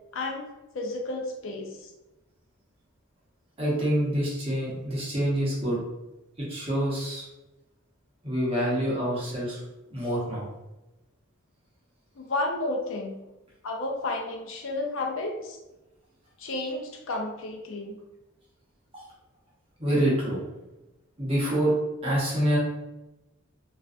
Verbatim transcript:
and physical space. I think this change this change is good. It shows we value ourselves more now. One more thing, our financial habits changed completely. Very true. Before, as soon as